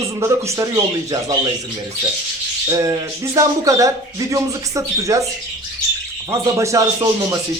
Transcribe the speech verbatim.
Uzunda da kuşları yollayacağız Allah izin verirse. Ee, bizden bu kadar. Videomuzu kısa tutacağız. Fazla baş ağrısı olmaması için.